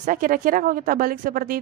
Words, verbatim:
Saya kira-kira kalau kita balik seperti